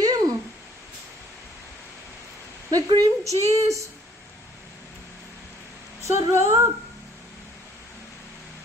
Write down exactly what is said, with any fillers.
Cream. May cream cheese. Sarap.